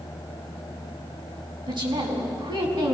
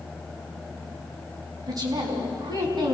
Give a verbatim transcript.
But you know, weird things